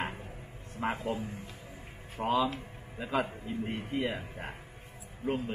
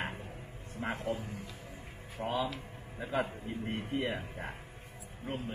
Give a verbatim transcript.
สมาคมพร้อมแล้วก็ยินดีที่จะร่วมมือ